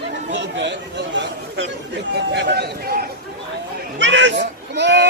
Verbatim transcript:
little bit, a little bit. Winners! Come on!